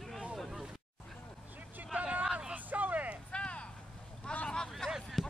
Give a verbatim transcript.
Szybciej teraz, show it!